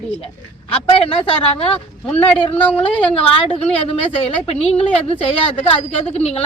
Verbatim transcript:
முடியல. அப்ப என்ன செய்றாங்க, முன்னாடி இருந்தவங்களும் எங்க வார்டுக்குன்னு எதுவுமே செய்யல, இப்ப நீங்களும் எதுவும் செய்யாததுக்கு அதுக்கு எதுக்கு நீங்க